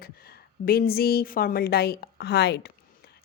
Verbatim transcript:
benzyl formaldehyde.